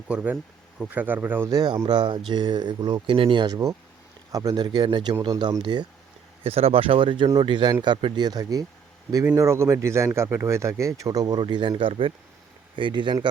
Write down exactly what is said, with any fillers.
করবেন রূপসা কার্পেট হাউসে আমরা যে এগুলো কিনে নিয়ে আসবো আপনাদেরকে ন্যায্য মতন দাম দিয়ে। এছাড়া বাসাবাড়ির জন্য ডিজাইন কার্পেট দিয়ে থাকি, বিভিন্ন রকমের ডিজাইন কার্পেট হয়ে থাকে, ছোট বড় ডিজাইন কার্পেট। এই ডিজাইন